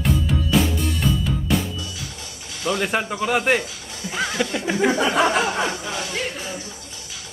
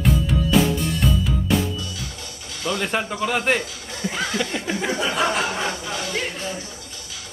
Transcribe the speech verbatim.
Doble salto, acordate.